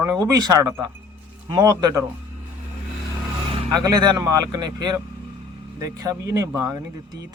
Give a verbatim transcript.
ਉਹਨੇ ਉਹ ਵੀ ਛੱਡਤਾ ਮੌਤ ਦੇ ਡਰੋਂ। ਅਗਲੇ ਦਿਨ ਮਾਲਕ ਨੇ ਫਿਰ ਦੇਖਿਆ ਵੀ ਇਹਨੇ ਬਾਂਗ ਨਹੀਂ ਦਿੱਤੀ